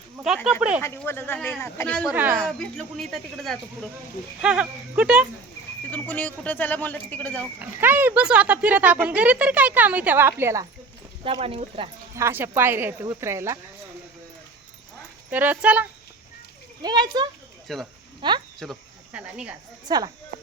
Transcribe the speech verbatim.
का कपडे खाली ओलं झाले ना, खाली पोरं भेटलं कुणी तर तिकडे जातो पुढं. कुठं तिथून कुणी कुठं चला म्हणलं तर तिकडे जाऊ. काय बसू आता फिरत आपण, घरी तरी काय काम आहे तेव्हा आपल्याला. दाबाने उतरा, अशा पायऱ्या आहेत उतरायला. तर चला निघायचं. चला हा चलो चला निघा चला.